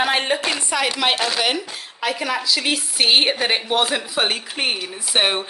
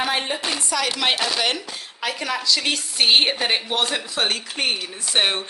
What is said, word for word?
When I look inside my oven, I can actually see that it wasn't fully clean. So